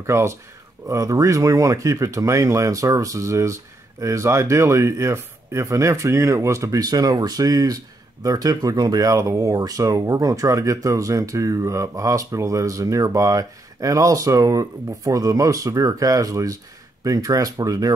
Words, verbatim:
because uh, the reason we want to keep it to mainland services is is ideally if if an infantry unit was to be sent overseas, they're typically going to be out of the war. So we're going to try to get those into uh, a hospital that is nearby, and also for the most severe casualties being transported nearby.